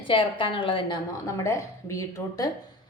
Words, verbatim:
ചേർക്കാനുള്ളത് എന്നാന്നോ, നമ്മുടെ ബീട്രൂട്ട്